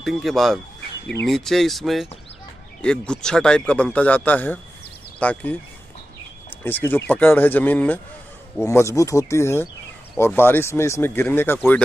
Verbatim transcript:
cutting के बाद नीचे इसमें एक गुच्छा टाइप का बनता जाता है ताकि इसकी जो पकड़ है ज़मीन में वो मजबूत होती है और बारिश में इसमें गिरने का कोई